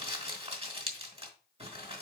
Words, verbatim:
(no speech)